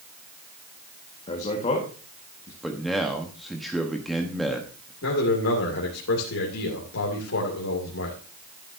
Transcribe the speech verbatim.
As I thought. But now, since you have again met... Now that another had expressed the idea, Bobby fought it with all his might.